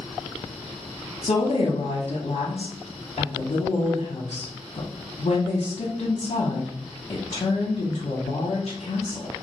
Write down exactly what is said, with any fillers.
So they arrived at last at the little old house. When they stepped inside, it turned into a large castle.